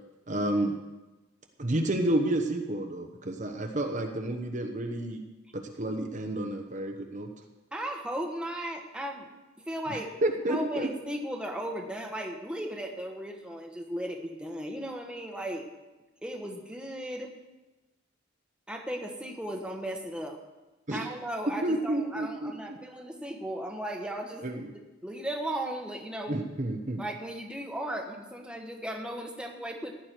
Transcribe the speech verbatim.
Um, do you think there will be a sequel though? Because I, I felt like the movie didn't really particularly end on a very good note. I hope not. I feel like so many sequels are overdone. Like, leave it at the original and just let it be done. You know what I mean? Like, it was good. I think a sequel is gonna mess it up. I don't know. I just don't. I don't. I'm not feeling the sequel. I'm like, y'all just leave it alone. Let you know. Like when you do art, you sometimes you just gotta know when to step away. Put